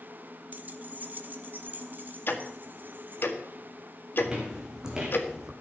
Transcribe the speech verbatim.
(no speech)